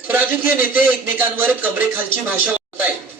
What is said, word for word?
राजकीय नेते एकमेकांवर कमरेखालची भाषा वापरतायत.